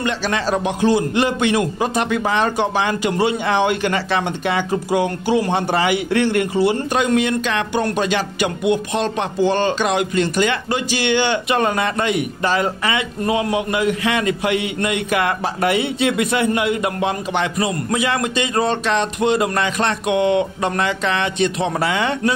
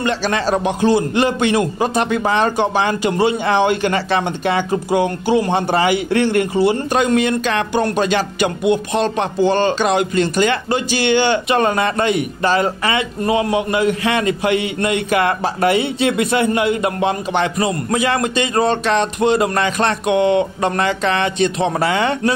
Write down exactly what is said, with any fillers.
และคณะระบบคลุนเลือปีนูรัฐพิบาลกอบานจมรุ่งเอาคณะการบัญชาการกรุบกรองกลุ่มหันไรเรียงเรียงคลุนไตรเมียนการปรองประหยัดจำปัวพอลปะปัวกรอยเปลี่ยนเทะโดยเจียจลนาได้ได้อาจนวมหมกในห้าในภัยในกาบะได้เจียพิเศษในดำบอลกบายพนมมายามิติรอการเทอดำนาคลาโกดำนาการเจียทอมดา